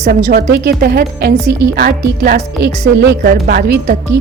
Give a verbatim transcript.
समझौते के तहत N C E R T class एक से लेकर बारहवीं तक की